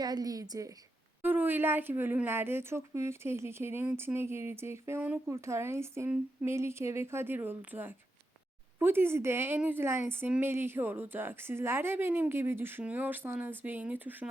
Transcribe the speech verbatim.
engelleyecek. Toru ileriki bölümlerde çok büyük tehlikenin içine girecek ve onu kurtaran isim Melike ve Kadir olacak. Bu dizide en üzülen isim Melike olacak. Sizler de benim gibi düşünüyorsanız beğeni tuşuna